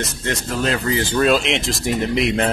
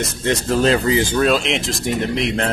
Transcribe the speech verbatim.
This, this delivery is real interesting to me, man.